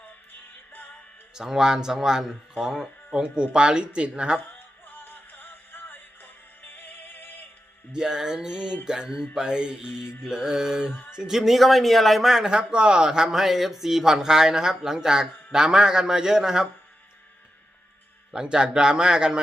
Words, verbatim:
สังวานสังวานขององค์ปู่ปาริจิตนะครับอย่าหนีกันไปอีกเลยซึ่งคลิปนี้ก็ไม่มีอะไรมากนะครับก็ทำให้ เอฟ ซี ผ่อนคลายนะครับหลังจากดราม่ากันมาเยอะนะครับหลังจากดราม่ากันมา